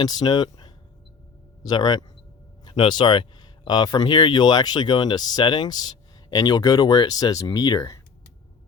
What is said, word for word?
note. Is that right? No, sorry. Uh, from here, you'll actually go into settings and you'll go to where it says meter.